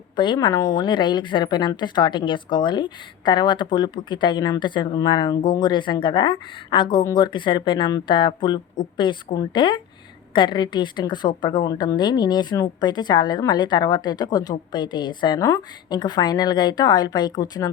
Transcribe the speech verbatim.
పోయి మనం ఓన్లీ రైలుకి సరిపోయినంత స్టార్టింగ్ వేసుకోవాలి. తర్వాత పులుపుకి తగినంత మనం గోంగూర వేసాం కదా, ఆ గోంగూరకి సరిపోయినంత పులుపు ఉప్పు వేసుకుంటే కర్రీ టేస్ట్ ఇంకా సూపర్గా ఉంటుంది. నేను వేసిన ఉప్పు అయితే చాలేదు, మళ్ళీ తర్వాత అయితే కొంచెం ఉప్పు అయితే వేసాను. ఇంకా ఫైనల్గా అయితే ఆయిల్ పైకి వచ్చినంత